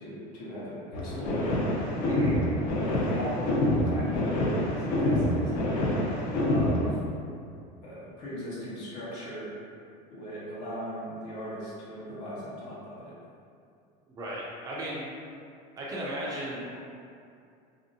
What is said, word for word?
to, to have it explode. Pre-existing structure with allowing the artist to improvise on top of it. Right. I mean, I can imagine